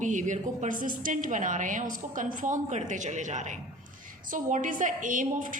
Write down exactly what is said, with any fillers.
Behaviour को persistent बना रहे हैं, उसको कन्फर्म करते चले जा रहे हैं। So what is the M of